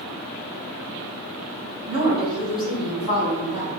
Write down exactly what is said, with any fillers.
Nor did he lose Indian following that.